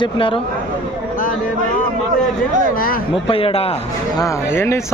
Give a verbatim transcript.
చెప్పినారు ముప్పై ఏడా ఎన్ని